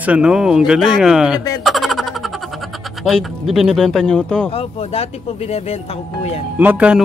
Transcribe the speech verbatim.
Ano, ang galing ah. Binibenta ko yung banis. Ay, di binibenta nyo ito? Opo, dati po binibenta ko po yan. Magkano